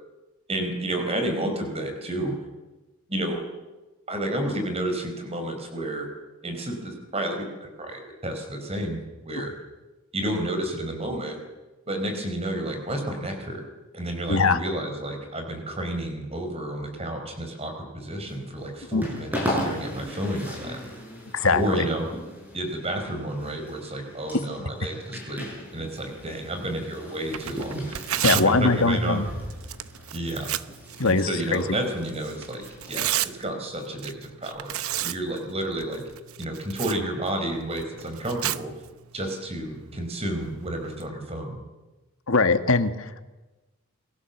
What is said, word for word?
And, you know, adding on to that too, you know, I like I was even noticing the moments where and since this probably probably attest to the same, where you don't notice it in the moment, but next thing you know, you're like, "Why does my neck hurt?" And then you're like, you Yeah. realize, like, I've been craning over on the couch in this awkward position for like forty minutes staring at my phone instead. Or, you Exactly. know, you the bathroom one, right, where it's like, "Oh, no, my leg's asleep." And it's like, "Dang, I've been in here way too long." Yeah, why am I going home? Yeah. Like, And this so, is you know, crazy. that's when you know it's like, yeah, it's got such addictive power. You're, like, literally, like, you know, contorting your body in ways that's uncomfortable just to consume whatever's on your phone. Right, and